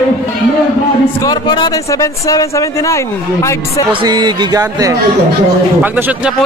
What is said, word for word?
Score po natin seven seven seventy-nine. five seven po si Gigante. Pag na-shoot niya po